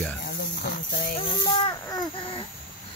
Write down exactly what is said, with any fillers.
Ya.